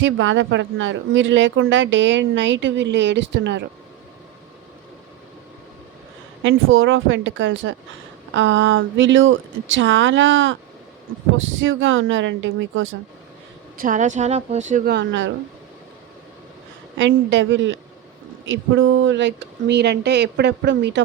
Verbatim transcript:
పట్టి బాధపడుతున్నారు. మీరు లేకుండా డే అండ్ నైట్ వీళ్ళు ఏడుస్తున్నారు. అండ్ ఫోర్ ఆఫ్ పెంటికల్స్, వీళ్ళు చాలా పొసెసివ్గా ఉన్నారండి మీకోసం, చాలా చాలా పొసెసివ్గా ఉన్నారు. అండ్ డెవిల్, ఇప్పుడు లైక్ మీరంటే ఎప్పుడెప్పుడు మీతో